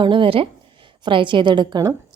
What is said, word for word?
ആണ് വരെ ഫ്രൈ ചെയ്തെടുക്കണം.